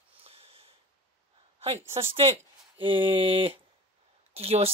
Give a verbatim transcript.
はい。そして、えー、起業し